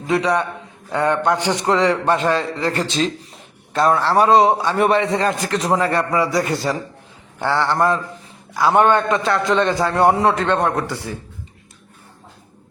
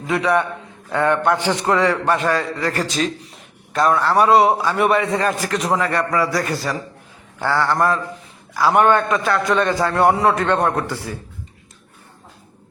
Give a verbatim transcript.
দুইটা পারচেজ করে বাসায় রেখেছি, কারণ আমারও আমিও বাড়ি থেকে আসছি কিছুক্ষণ আগে, আপনারা দেখেছেন। আমার আমারও একটা চার্জ চলে গেছে, আমি অন্য টি ব্যবহার করতেছি।